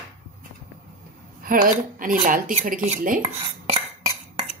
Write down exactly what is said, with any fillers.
हळद आणि लाल तिखट घेतले।